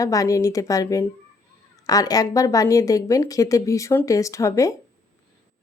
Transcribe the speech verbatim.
বানিয়ে নিতে পারবেন। আর একবার বানিয়ে দেখবেন, খেতে ভীষণ টেস্ট হবে।